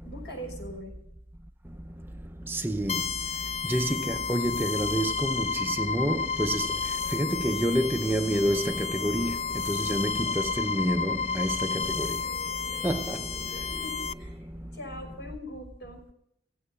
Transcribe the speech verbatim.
Nunca eres hombre. Sí, Jessica, oye, te agradezco muchísimo. Pues fíjate que yo le tenía miedo a esta categoría, entonces ya me quitaste el miedo a esta categoría.